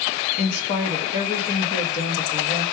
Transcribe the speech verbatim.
In spite of everything he had done to correct